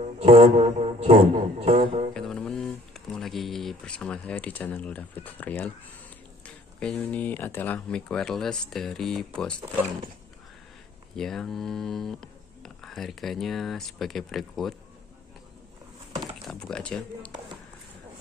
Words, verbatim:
Oke teman-teman, ketemu lagi bersama saya di channel David Tutorial. Oke, ini adalah mic wireless dari Bostron yang harganya sebagai berikut. Kita buka aja.